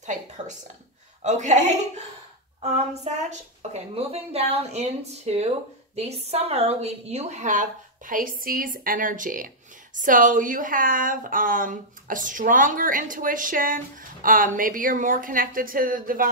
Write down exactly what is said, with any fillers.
type person. Okay? Um, Sag? Okay, moving down into the summer, we you have Pisces energy. So you have um, a stronger intuition. Um, maybe you're more connected to the divine.